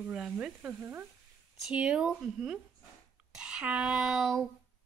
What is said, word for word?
Rabbit. Uh-huh. Two. Mm-hmm. Cow.